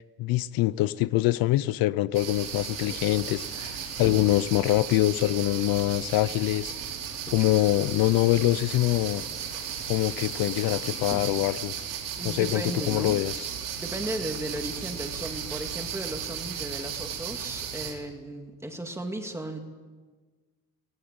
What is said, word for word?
distintos tipos de zombies, o sea, de pronto algunos más inteligentes, algunos más rápidos, algunos más ágiles, como no, no veloces, sino como que pueden llegar a trepar o algo. No sé, de pronto tú Depende, cómo lo ¿no? veas. Depende de- del origen del zombie. Por ejemplo, de los zombies de The Last of Us, eh, esos zombies son